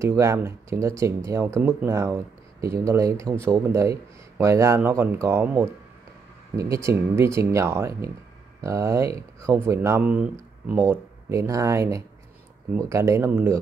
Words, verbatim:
kg này, chúng ta chỉnh theo cái mức nào thì chúng ta lấy thông số bên đấy. Ngoài ra nó còn có một những cái chỉnh vi chỉnh nhỏ ấy, những đấy không phẩy năm, một đến hai này, mỗi cái đấy là một nửa